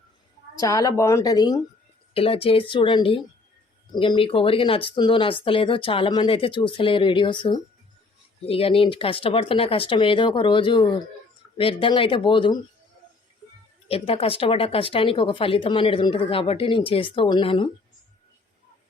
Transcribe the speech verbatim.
చాలా బాగుంటుంది. ఇలా చేసి చూడండి. ఇక మీకు ఎవరికి నచ్చుతుందో నచ్చలేదో చాలామంది అయితే చూస్తలేరు వీడియోస్. ఇక నేను కష్టపడుతున్న కష్టం ఏదో ఒక రోజు వ్యర్థంగా అయితే పోదు. ఎంత కష్టపడ్డ కష్టానికి ఒక ఫలితం అనేది ఉంటుంది కాబట్టి నేను చేస్తూ ఉన్నాను.